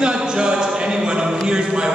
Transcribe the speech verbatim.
Do not judge anyone who hears my